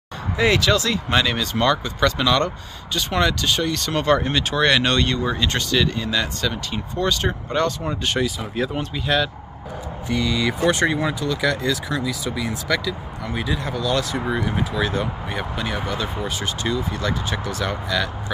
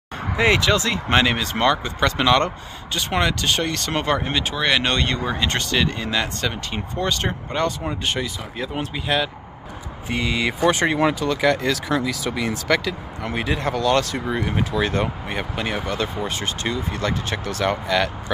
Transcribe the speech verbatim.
Hey Chelsea, my name is Mark with Pressman Auto. Just wanted to show you some of our inventory. I know you were interested in that seventeen Forester, but I also wanted to show you some of the other ones we had. The Forester you wanted to look at is currently still being inspected. Um, we did have a lot of Subaru inventory though. We have plenty of other Foresters too if you'd like to check those out at